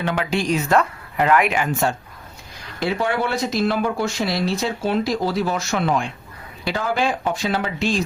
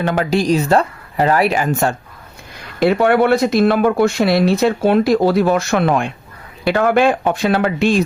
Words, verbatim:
Number D is the right answer. এরপরে বলেছে তিন নম্বর কোশ্চেনে নিচের কোনটি অধিবর্ষ নয়, এটা হবে অপশন নাম্বার ডি।